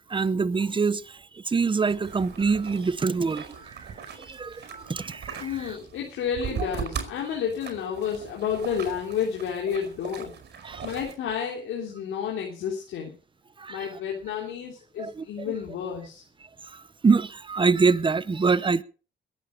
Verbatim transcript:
and the beaches feels like a completely different world. Hmm, it really does. I'm a little nervous about the language barrier though. My Thai is non existent. My Vietnamese is even worse. I get that, but I